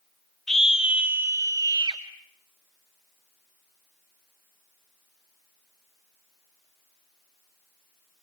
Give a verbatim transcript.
(no speech)